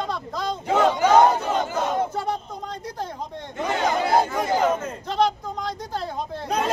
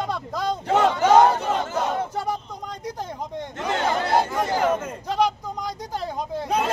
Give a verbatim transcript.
জবাব দাও, জবাব দাও, জবাব দাও। জবাব তোমায় দিতেই হবে, দিতেই হবে, দিতেই হবে। জবাব তোমায় দিতেই হবে।